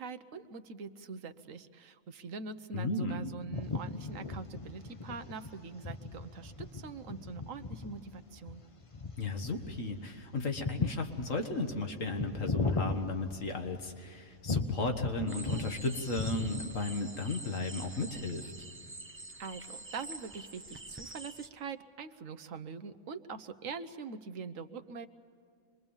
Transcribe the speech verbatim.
und motiviert zusätzlich. Und viele nutzen dann sogar so Hm. einen ordentlichen Accountability-Partner für gegenseitige Unterstützung und so eine ordentliche Motivation. Ja, supi. Und welche Eigenschaften sollte denn zum Beispiel eine Person haben, damit sie als Supporterin und Unterstützerin beim Dranbleiben auch mithilft? Also, da sind wirklich wichtig Zuverlässigkeit, Einfühlungsvermögen und auch so ehrliche, motivierende Rückmeldungen